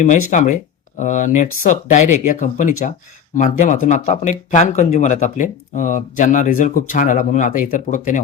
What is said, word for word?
Mahesh Kamble नेटसप direct या कंपनीच्या माध्यमातून आता आपण एक फॅन कंझ्युमर आहेत आपले, ज्यांना रिझल्ट खूप छान आला म्हणून आता इतर प्रोडक्ट त्याने